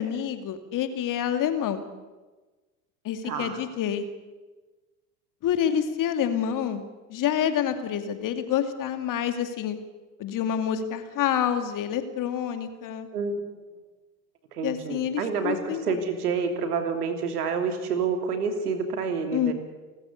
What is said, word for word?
amigo, ele é alemão, esse que é Tá. D J. Por ele ser alemão, já é da natureza dele gostar mais, assim, de uma música house, eletrônica. Hum, E assim, entendi. eles Ainda mais por curtem ser D J, provavelmente já é um estilo conhecido pra ele, Hum. né.